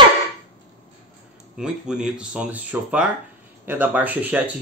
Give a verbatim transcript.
Muito bonito o som desse chofar. É da Bar Chechette